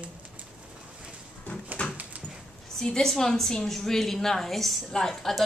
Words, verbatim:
See, this one seems really nice. Like, I don't